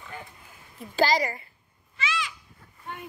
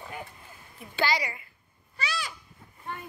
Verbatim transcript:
You better.